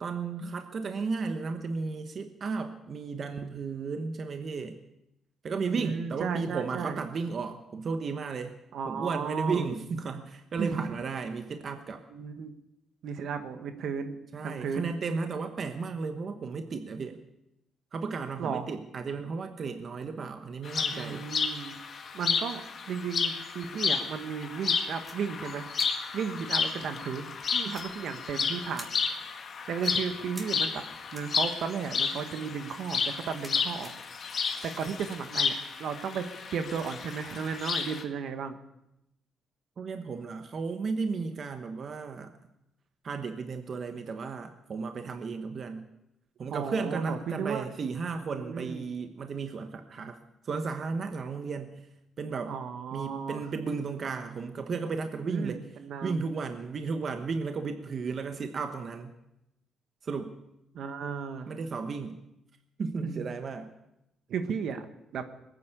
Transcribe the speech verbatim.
ตอนคัดก็จะง่ายๆเลยนะมันจะมีซิทอัพมีดันพื้นใช่ไหมพี่แล้วก็มีวิ่งอืมแต่ว่าใช่ปีผมมาใช่ใช่เขาตัดวิ่งออกผมโชคดีมากเลยอ๋ผมอ้วนไม่ได้อ วิ่งก็เลยผ่านมาได้มีซิทอัพกับอืมมีศิลปะวิดพื้นใช่ดันพื้นคะแนนเต็มนะแต่ว่าแปลกมากเลยเพราะว่าผมไม่ติดอะพี่เขาประกาศมาหรอผมไม่ติดอาจจะเป็นเพราะว่าเกรดน้อยหรือเปล่าอันนี้ไม่มั่นใจอืมมันก็จริงๆซีที่อ่ะมันมีวิ่งอัพวิ่งใช่ไหมวิ่งศิลปะแล้วก็ดันพื้นที่ทำทุกอย่างเต็มที่ผ่านแต่ก็คือปีนี้มันตัดมันเขาตอนแรกมันเขาจะมีหนึ่งข้อแต่เขาตัดหนึ่งข้อออกแต่ก่อนที่จะสมัครได้เนี่ยเราต้องไปเตรียมตัวก่อนใช่ไหมน้องน้องเตรียมตัวยังไงบ้างโรงเรียนผมเหรอเขาไม่ได้มีการแบบว่าพาเด็กไปเตรียมตัวอะไรมีแต่ว่าผมมาไปทำเองกับเพื่อนผมอ๋อกับเพื่อนก็นัดกันไปพี่นึกว่าสี่ห้าคนอืไปมมันจะมีสวนสาธารสวนสาธารณะหลังโรงเรียนเป็นแบบอ๋อมีเป็นเป็นบึงตรงกลางผมกับเพื่อนก็ไปนัดกันวิ่งเลยอืมเป็นน้วิ่งทุกวันวิ่งทุกวันวิ่งแล้วก็วิดพื้นแล้วก็ซิทอัพตรงนั้นสรุปำอ่า ไม่ได้สอบวิ่งเสียดายมากคือพี่อ่ะแบบ